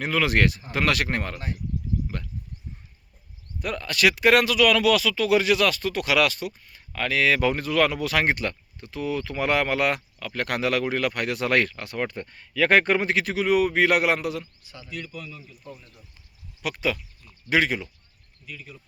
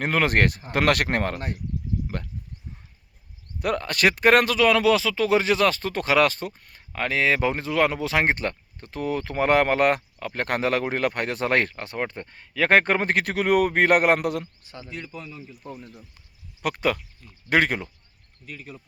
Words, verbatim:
निंदूनच घ्यायचं, तणनाशक नाही मारत. नाही. बरं. तर शेतकऱ्यांचा जो अनुभव असतो तो गरजेचा असतो, तो खरा असतो. आणि भाऊनी जो अनुभव सांगितला तर तो तुम्हाला मला आपल्या कांदा लागवडीला फायद्याचा राहील असं वाटतं. एका एकरमध्ये किती किलो बी लागेल अंदाजन? दीड पाऊण दोन किलो. पावणे दोन. फक्त दीड किलो. दीड किलो.